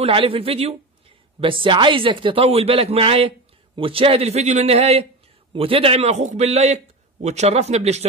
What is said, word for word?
عليه في الفيديو، بس عايزك تطول بالك معايا وتشاهد الفيديو للنهاية وتدعم أخوك باللايك وتشرفنا بالاشتراك.